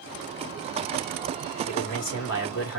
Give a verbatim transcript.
If you can rinse him by a good